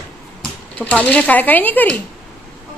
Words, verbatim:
तो कालू ने काय काय नहीं करी।